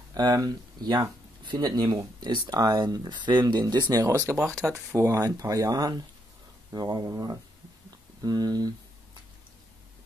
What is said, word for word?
Ähm, ja, Findet Nemo ist ein Film, den Disney herausgebracht hat vor ein paar Jahren. Ja, mh,